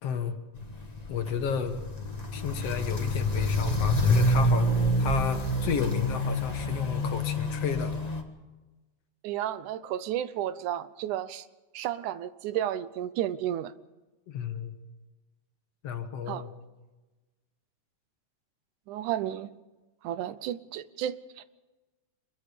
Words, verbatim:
嗯，我觉得听起来有一点悲伤吧，就是他好，他最有名的好像是用口琴吹的。哎呀，那口琴一出，我知道这个伤伤感的基调已经奠定了。嗯，然后好，文化名，好的，这这这